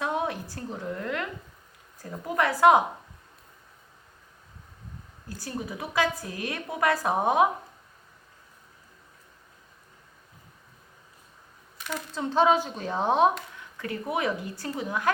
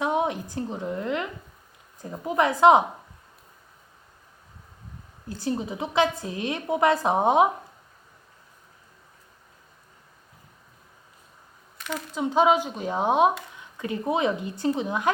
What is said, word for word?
이 친구를 제가 뽑아서 이 친구도 똑같이 뽑아서 흙 좀 털어주고요. 그리고 여기 이 친구는 할